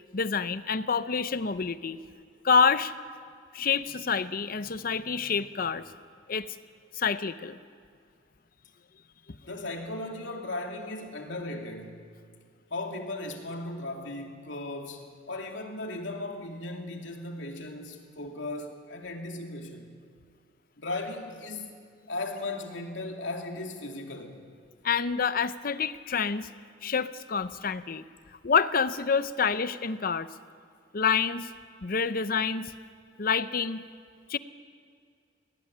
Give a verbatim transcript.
design, and population mobility. Cars shape society, and society shape cars. It's cyclical. The psychology of driving is underrated. How people respond to traffic, curves, or even the rhythm of engine teaches the patience, focus, and anticipation. Driving is as much mental as it is physical. And the aesthetic trends shifts constantly. What considered stylish in cars? Lines, drill designs, lighting,